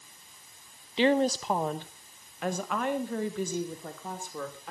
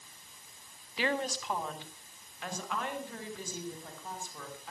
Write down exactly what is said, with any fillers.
Dear Miss Pond, as I am very busy with my classwork,